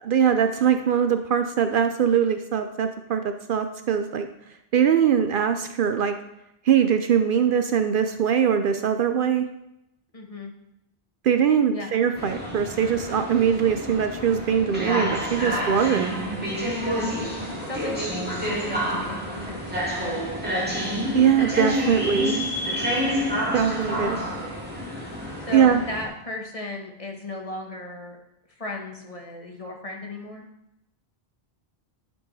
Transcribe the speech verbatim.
Yeah, that's like one of the parts that absolutely sucks. That's the part that sucks because like they didn't even ask her like, "Hey, did you mean this in this way or this other way?" They didn't even Yeah. clarify at first. They just uh, immediately assumed that she was being demanding, but she just wasn't. Yeah, definitely, definitely did. Yeah,